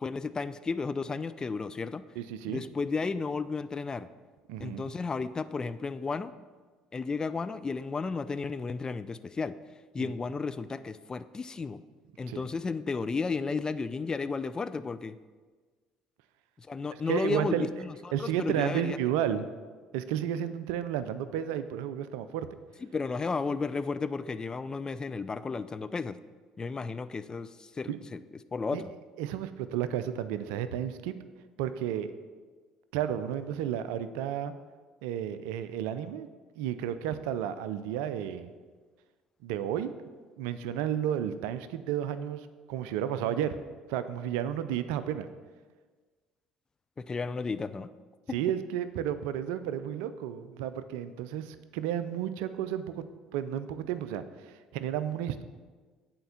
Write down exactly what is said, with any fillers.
fue en ese time skip, esos dos años que duró, ¿cierto? Sí, sí, sí. Después de ahí no volvió a entrenar. Uh-huh. Entonces ahorita, por ejemplo, en Guano, él llega a Guano y él en Guano no ha tenido ningún entrenamiento especial. Y en Guano resulta que es fuertísimo. Entonces, sí. en teoría, y en la isla Gyojin ya era igual de fuerte, porque... O sea, no, no lo habíamos visto él, nosotros, él sigue entrenando individual. Es que él sigue haciendo entreno, lanzando pesas y por eso vuelve a estar más fuerte. Sí, pero no se va a volver re fuerte porque lleva unos meses en el barco lanzando pesas. Yo me imagino que eso es, es por lo otro. Eso me explotó la cabeza también, ese time skip, porque, claro, uno viéndose la, ahorita eh, eh, el anime, y creo que hasta la, al día de, de hoy, mencionan lo del time skip de dos años como si hubiera pasado ayer. O sea, como si ya eran unos días apenas. Es que llevan unos días, ¿no? Sí, es que, pero por eso me parece muy loco. O sea, porque entonces crean mucha cosa en poco, pues no en poco tiempo. O sea, generan una historia.